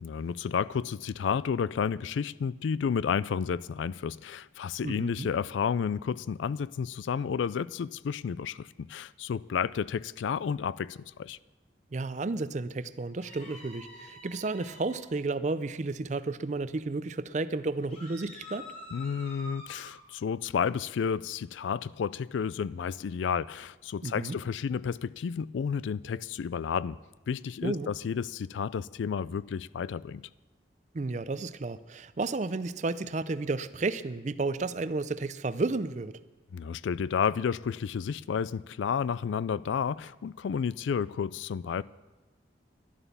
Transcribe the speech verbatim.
Na, nutze da kurze Zitate oder kleine Geschichten, die du mit einfachen Sätzen einführst. Fasse Mhm. ähnliche Erfahrungen in kurzen Ansätzen zusammen oder setze Zwischenüberschriften. So bleibt der Text klar und abwechslungsreich. Ja, Ansätze in den Text bauen, das stimmt natürlich. Gibt es da eine Faustregel aber, wie viele Zitate Stimmen ein Artikel wirklich verträgt, damit er auch noch übersichtlich bleibt? Hm, so zwei bis vier Zitate pro Artikel sind meist ideal. So zeigst du Mhm. verschiedene Perspektiven, ohne den Text zu überladen. Wichtig ist, Oh. dass jedes Zitat das Thema wirklich weiterbringt. Ja, das ist klar. Was aber, wenn sich zwei Zitate widersprechen? Wie baue ich das ein, ohne dass der Text verwirren wird? Ja, stell dir da widersprüchliche Sichtweisen klar nacheinander dar und kommuniziere kurz zum Beispiel